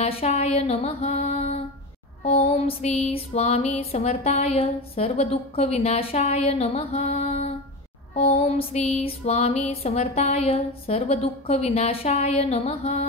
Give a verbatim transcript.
नाशाय नमः। ओम श्री स्वामी समर्थाय सर्वदुःख विनाशाय नमः। ओम श्री स्वामी समर्थाय सर्वदुःख विनाशाय नमः।